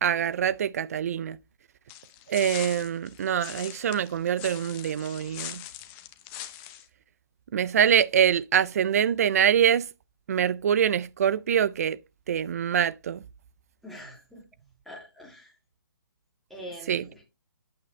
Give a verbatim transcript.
Agarrate, Catalina. Eh, no, ahí yo me convierto en un demonio. Me sale el ascendente en Aries, Mercurio en Escorpio, que te mato. eh, sí.